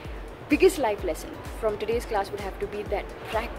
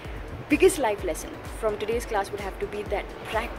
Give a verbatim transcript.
Biggest life lesson from today's class would have to be that practice